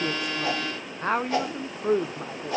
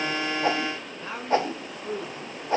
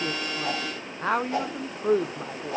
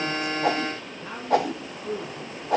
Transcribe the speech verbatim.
How you improve my